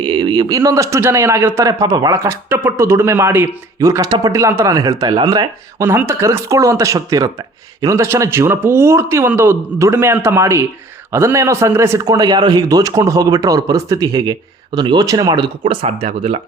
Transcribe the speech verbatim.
ಇನ್ನೊಂದಷ್ಟು ಜನ ಏನಾಗಿರ್ತಾರೆ ಪಾಪ ಭಾಳ ಕಷ್ಟಪಟ್ಟು ದುಡಿಮೆ ಮಾಡಿ, ಇವ್ರು ಕಷ್ಟಪಟ್ಟಿಲ್ಲ ಅಂತ ನಾನು ಹೇಳ್ತಾ ಇಲ್ಲ, ಅಂದರೆ ಒಂದು ಹಂತ ಕರಗಿಸ್ಕೊಳ್ಳುವಂಥ ಶಕ್ತಿ ಇರುತ್ತೆ. ಇನ್ನೊಂದಷ್ಟು ಜನ ಜೀವನ ಪೂರ್ತಿ ಒಂದು ದುಡಿಮೆ ಅಂತ ಮಾಡಿ ಅದನ್ನೇನೋ ಸಂಗ್ರಹಿಸಿಟ್ಕೊಂಡಾಗ ಯಾರೋ ಹೀಗೆ ದೋಚ್ಕೊಂಡು ಹೋಗಿಬಿಟ್ರೆ ಅವ್ರ ಪರಿಸ್ಥಿತಿ ಹೇಗೆ, ಅದನ್ನು ಯೋಚನೆ ಮಾಡೋದಕ್ಕೂ ಕೂಡ ಸಾಧ್ಯ ಆಗೋದಿಲ್ಲ.